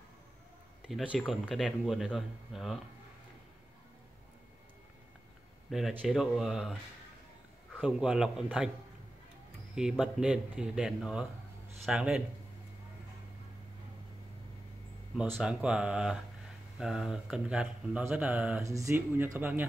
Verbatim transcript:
thì nó chỉ còn cái đèn nguồn này thôi. Đó, đây là chế độ không qua lọc âm thanh. Khi bật lên thì đèn nó sáng lên, màu sáng của uh, cần gạt nó rất là dịu nha các bác nhé.